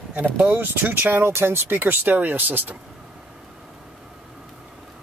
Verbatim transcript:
and a Bose two channel ten speaker stereo system.